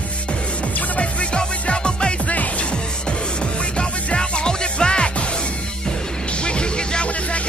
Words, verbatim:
With the bass, we going down amazing. We going down, we're holding back. We kick it down with the tech.